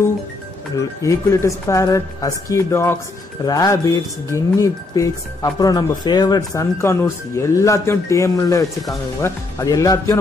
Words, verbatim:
Equalities farad, husky tax, rabbits, Kinni fix, அப்புறம் நம்ம favourite சன்கானூர்ஸ் எல்லாத்தையும் டேம்ல வச்சிருக்காங்க இவங்க. அது எல்லாத்தையும்